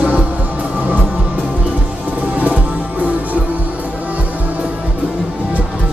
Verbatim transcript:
(no speech)